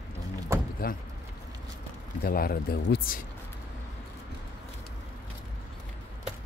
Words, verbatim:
Domnul Bogdan de la Rădăuți.